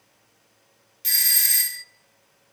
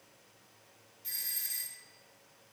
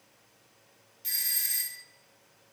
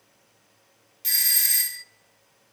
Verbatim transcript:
(no speech)